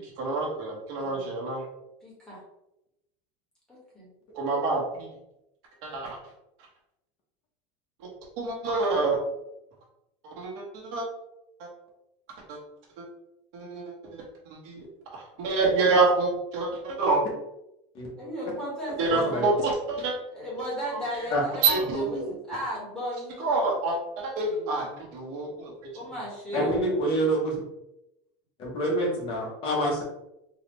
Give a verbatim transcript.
Kí kan náà máa ń pè náà, kí náà máa ń ṣe yẹn náà? Píkà. Okay. Kó máa bá a píkà. Kó máa mo yẹra fún náà. Èmi ò gbọ́ tẹ́ ẹ sọ. Ẹ̀bọ̀ dáadáa yẹn ẹ má bínú. Ah, gbọ́ yín. Kọ́ ọ̀rẹ́ àti ìwò ogun. Ó máa ṣe. Ẹni ní kò ní lọ employment now.